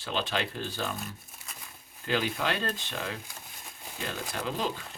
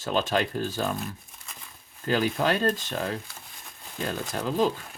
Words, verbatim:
sellotape is um, fairly faded, so yeah, let's have a look.